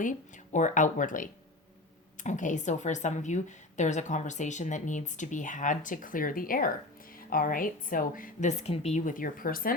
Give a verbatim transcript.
or outwardly. Okay, so for some of you, there's a conversation that needs to be had to clear the air. All right, so this can be with your person